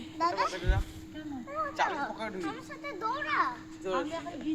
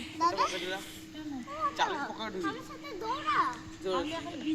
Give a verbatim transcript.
দাদা চালিশ পকেট হই আমার সাথে দৌড়া আমি এখন